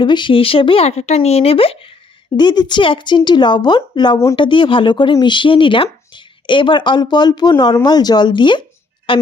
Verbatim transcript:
নেবে সেই হিসাবে আটাটা নিয়ে নেবে। দিয়ে দিচ্ছি এক চিমটি লবণ, লবণটা দিয়ে ভালো করে মিশিয়ে নিলাম। এবার অল্প অল্প নর্মাল জল দিয়ে